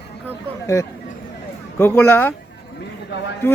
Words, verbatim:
Coco. Coco la?